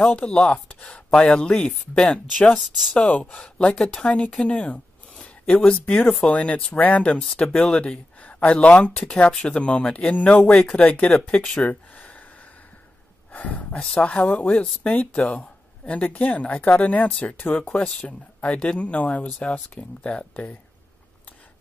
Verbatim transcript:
held aloft by a leaf bent just so, like a tiny canoe. It was beautiful in its random stability. I longed to capture the moment. In no way could I get a picture. I saw how it was made, though, and again I got an answer to a question I didn't know I was asking that day.